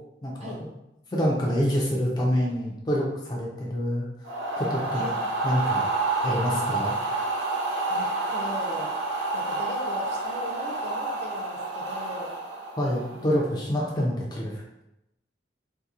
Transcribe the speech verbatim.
なんか、はい。普段から維持するために努力されてることって何かありますか？えっと、なんか努力をしたいなと思ってるんですけど、はい。努力しなくてもできる。